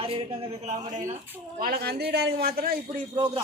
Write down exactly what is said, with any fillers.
శారీరకంగా వికలాంగుడైనా వాళ్ళకి అందించడానికి మాత్రమే ఇప్పుడు ఈ ప్రోగ్రామ్.